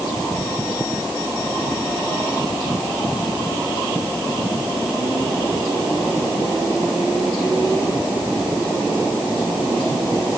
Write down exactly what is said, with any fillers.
(no speech)